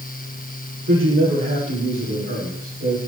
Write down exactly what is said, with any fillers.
Could you never have to use it in earnest? But